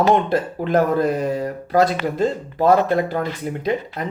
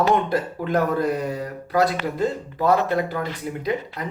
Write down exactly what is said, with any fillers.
amount உள்ள ஒரு project வந்து பாரத் எலக்ட்ரானிக்ஸ் லிமிடெட் அண்ட்